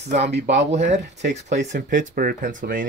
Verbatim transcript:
Zombie bobblehead takes place in Pittsburgh, Pennsylvania.